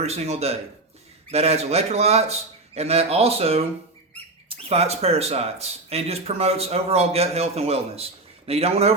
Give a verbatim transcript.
every single day. That adds electrolytes, and that also fights parasites and just promotes overall gut health and wellness. Now, you don't want to